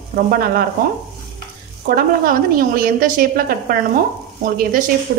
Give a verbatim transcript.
ரொம்ப நல்லாயிருக்கும். குடமிளகா வந்து நீங்கள் உங்களுக்கு எந்த ஷேப்பில் கட் பண்ணணுமோ, உங்களுக்கு எந்த ஷேப்